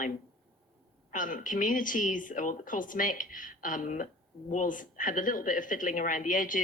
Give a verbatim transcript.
Um, communities, or the Cosmic, um, was had a little bit of fiddling around the edges.